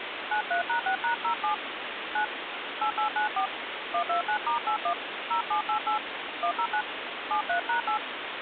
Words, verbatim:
(no speech)